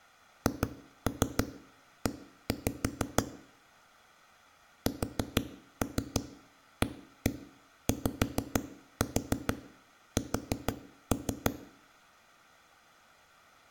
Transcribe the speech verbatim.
(no speech)